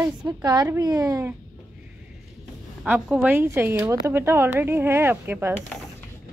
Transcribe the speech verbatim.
इसमें कार भी है, आपको वही चाहिए? वो तो बेटा ऑलरेडी है आपके पास।